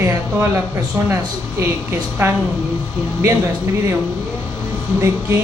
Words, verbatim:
A todas las personas eh, que están viendo este video, de que